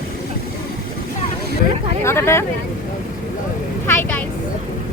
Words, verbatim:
നോക്കട്ടെ. Hi guys.